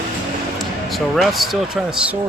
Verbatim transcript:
So ref's still trying to sort